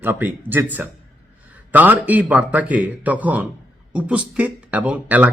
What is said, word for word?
আপনি জিতছেন। তার এই বার্তাকে তখন উপস্থিত এবং এলাকা